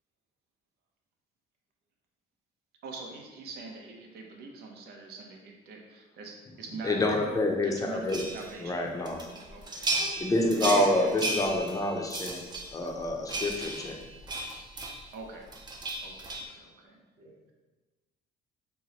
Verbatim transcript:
Oh, so he's he's saying that if they believe it's on a Saturday, Sunday, it that that's it's It not don't gonna affect their deter them from salvation. salvation. Right, no. Okay. This is all uh, this is all a knowledge check, uh, uh, a scripture check. Okay. Okay. Okay. Okay.